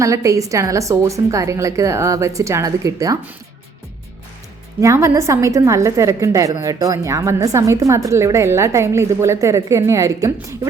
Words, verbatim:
നല്ല ടേസ്റ്റാണ്, നല്ല സോസും കാര്യങ്ങളൊക്കെ വെച്ചിട്ടാണ് അത് കിട്ടുക. ഞാൻ വന്ന സമയത്ത് നല്ല തിരക്കുണ്ടായിരുന്നു കേട്ടോ. ഞാൻ വന്ന സമയത്ത് മാത്രമല്ല, ഇവിടെ എല്ലാ ടൈമിലും ഇതുപോലെ തിരക്ക് തന്നെയായിരിക്കും. ഇവിടെ